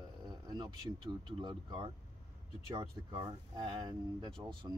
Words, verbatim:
uh, an option to, to load the car, to charge the car, and that's also